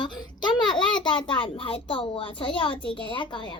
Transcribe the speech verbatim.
今日咧，大大唔喺度啊，所以我自己一個人